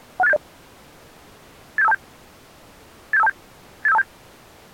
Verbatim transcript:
(no speech)